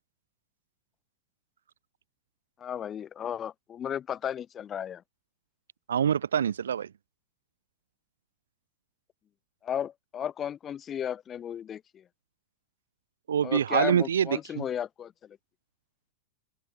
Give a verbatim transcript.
हाँ भाई, अ, उम्र पता नहीं चल रहा है यार। हाँ, उम्र पता नहीं चला भाई। और और कौन कौन सी आपने मूवी देखी है? वो भी और हाल क्या ही में तो मु- ये कौन सी देखी। मूवी आपको अच्छा लगती